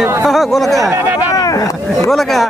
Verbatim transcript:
Golaka. Golaka.